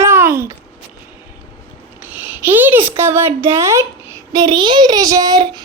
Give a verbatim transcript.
along. He discovered that the real treasure